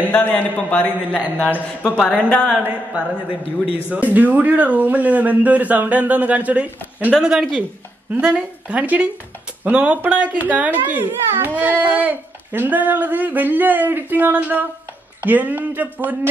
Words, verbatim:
എന്താന്ന് ഞാനിപ്പം പറയുന്നില്ല എന്നാണ് ഇപ്പൊ പറയണ്ടെന്നാണ് പറഞ്ഞത് ഡ്യൂഡീസോ. ഡ്യൂഡിയുടെ റൂമിൽ നിന്നും എന്തോ ഒരു സൗണ്ട്. എന്താന്ന് കാണിച്ചോട്, എന്താന്ന് കാണിക്കേ, എന്താണ് കാണിക്കടി, ഒന്ന് ഓപ്പൺ ആക്കി കാണിക്കേ. എന്താണുള്ളത്? വലിയ എഡിറ്റിംഗ് ആണല്ലോ എന്റെ പൊന്ന്.